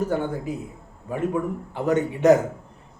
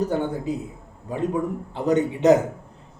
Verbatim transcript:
தனதடி வழிபடும் அவர் இடர்